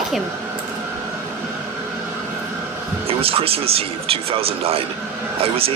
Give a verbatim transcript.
Him. It was Christmas Eve, two thousand nine. I was